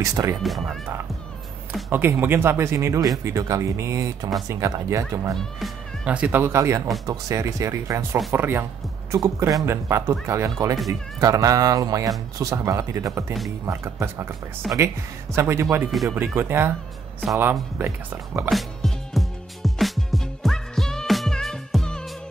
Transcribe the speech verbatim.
blister ya biar mantap. Oke, mungkin sampai sini dulu ya video kali ini, cuman singkat aja, cuman ngasih tahu ke kalian untuk seri-seri Range Rover yang cukup keren dan patut kalian koleksi karena lumayan susah banget nih didapetin di marketplace marketplace. Oke, sampai jumpa di video berikutnya. Salam Diecast, bye bye.